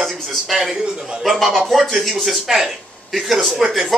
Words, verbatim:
he was Hispanic. He was but by my point is he was Hispanic. He could have split their vote.